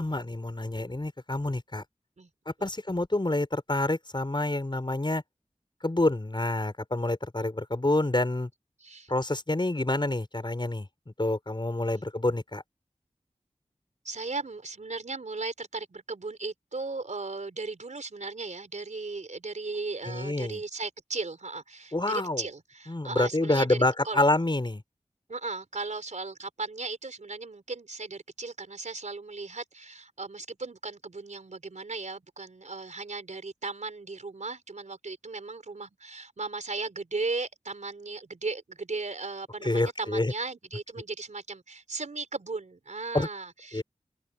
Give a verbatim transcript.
Sama nih mau nanyain ini ke kamu nih, Kak. Nih, Kapan mhm. sih kamu tuh mulai tertarik sama yang namanya kebun? Nah, kapan mulai tertarik berkebun dan prosesnya nih gimana nih caranya nih untuk kamu mulai berkebun nih, Kak? Saya m sebenarnya mulai tertarik berkebun itu, eee, dari dulu sebenarnya ya, dari dari, eee, dari Oke. saya kecil heeh, dari Wow, kecil, mmm, heeh, berarti udah sebenarnya ada dari bakat kol alami nih? heeh, kalau soal kapannya itu sebenarnya mungkin saya dari kecil karena saya selalu melihat, eee, meskipun bukan kebun yang bagaimana ya, bukan, eee, hanya dari taman di rumah, cuman waktu itu memang rumah mama saya gede, tamannya gede gede, eee, apa Oke namanya, oke. tamannya, jadi itu menjadi semacam semi kebun. Ah. Oke.